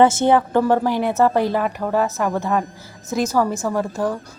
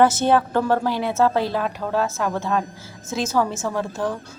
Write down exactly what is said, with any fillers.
राशी ऑक्टोबर महिन्याचा पहिला आठवडा सावधान. श्री स्वामी समर्थ.